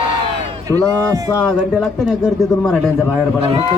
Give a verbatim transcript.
तुला सहा घंटे लागते ना गर्दीतून मराठ्यांच्या बाहेर पडायला.